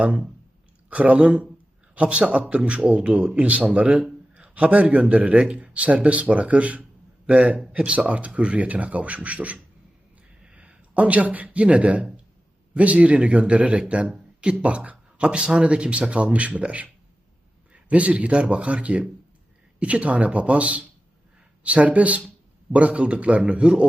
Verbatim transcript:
kralın hapse attırmış olduğu insanları haber göndererek serbest bırakır ve hepsi artık hürriyetine kavuşmuştur. Ancak yine de vezirini göndererekten git bak hapishanede kimse kalmış mı der. Vezir gider bakar ki iki tane papaz serbest bırakıldıklarını, hür